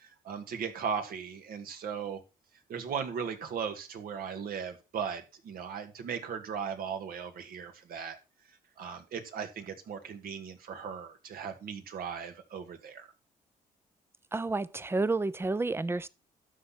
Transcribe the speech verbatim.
um, to get coffee, and so there's one really close to where I live. But you know, I to make her drive all the way over here for that, um, it's I think it's more convenient for her to have me drive over there. Oh, I totally, totally understand.